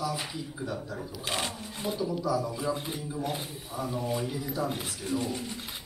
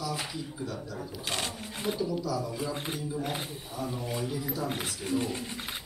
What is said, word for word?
ハーフキックだったりとか、もっともっとあのグラップリングもあの入れてたんですけど、